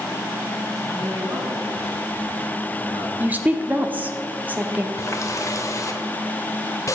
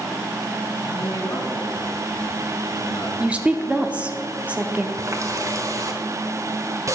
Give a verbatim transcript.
You speak thus, said Gibbie.